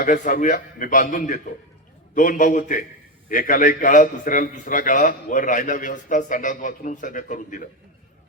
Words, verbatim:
कागद सारूया, मी बांधून देतो. दोन भाऊ होते, एकाला एक गळा दुसऱ्याला दुसरा गळा, वर राहायला व्यवस्था, संडास बाथरूम सगळं करून दिलं.